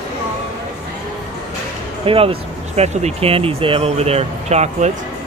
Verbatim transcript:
Look at all the specialty candies they have over there. Chocolates.